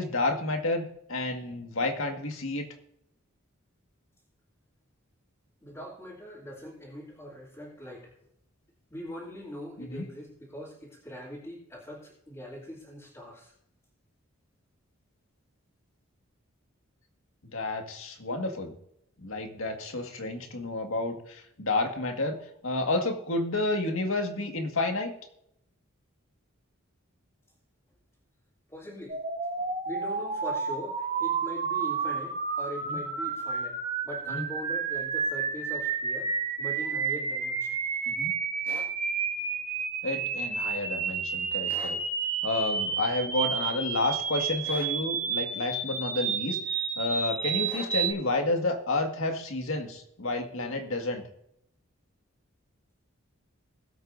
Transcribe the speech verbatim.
Dark matter and why can't we see it? The dark matter doesn't emit or reflect light. We only know it Mhm. exists because its gravity affects galaxies and stars. That's wonderful. Like, that's so strange to know about dark matter. Uh, also, could the universe be infinite? Possibly. We don't know for sure. It might be infinite or it Mhm. might be finite, but Mhm. unbounded like the surface of sphere, but in higher dimension. Mhm. It in higher dimension, correct, correct. Uh, I have got another last question for you, like last but not the least. Uh, can you please tell me why does the Earth have seasons while planet doesn't?